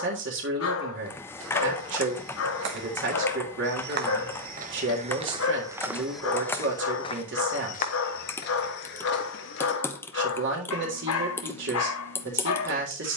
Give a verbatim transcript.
senses were leaving her. Choked with a tight grip round her mouth, she had no strength to move or to utter the faintest sound. Cheblain could not see her features, but he passed his